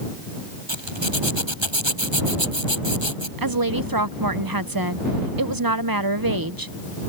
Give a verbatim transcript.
As Lady Throckmorton had said, it was not a matter of age.